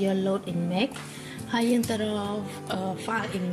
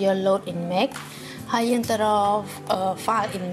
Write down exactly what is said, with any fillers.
your load in Mac ហើយយើងទៅរក file in